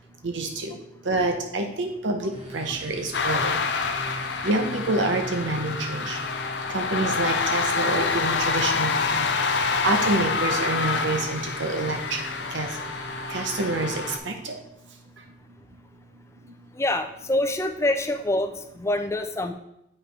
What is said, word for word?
Used to, but I think public pressure is growing. Young people are demanding change. Companies like Tesla are being traditional automakers are now racing to go electric because customers expect it. Yeah, social pressure works wonders some